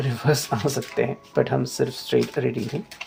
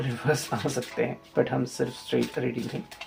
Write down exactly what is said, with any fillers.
reverse आ सकते हैं, but हम सिर्फ स्ट्रेट रीडिंग ही